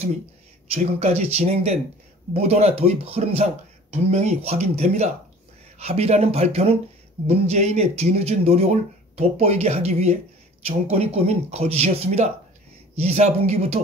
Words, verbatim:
최근까지 진행된 모더나 도입 흐름상 분명히 확인됩니다. 합의라는 발표는 문재인의 뒤늦은 노력을 돋보이게 하기 위해 정권이 꾸민 거짓이었습니다. 이, 사 분기부터